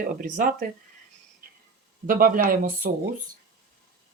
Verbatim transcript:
обрізати. Добавляємо соус.